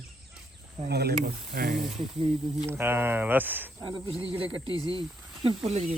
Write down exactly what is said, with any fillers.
ਅਗਲੇ ਪਾਸੇ ਸਿੱਖ ਗਈ ਤੁਸੀਂ ਬਸ। ਹਾਂ ਬਸ ਆ ਤਾਂ ਪਿਛਲੀ ਜਿਹੜੇ ਕੱਟੀ ਸੀ ਭੁੱਲ ਗਏ।